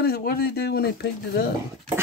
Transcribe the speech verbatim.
What did, what did he do when he picked it up?